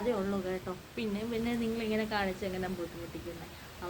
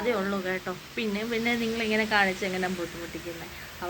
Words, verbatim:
അതേ ഉള്ളൂ കേട്ടോ. പിന്നെ പിന്നെ നിങ്ങളിങ്ങനെ കാണിച്ച് എങ്ങനെ ബുദ്ധിമുട്ടിക്കുന്നത്.